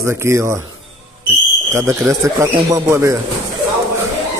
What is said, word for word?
Aqui, ó. Cada criança tem que ficar com um bambolê.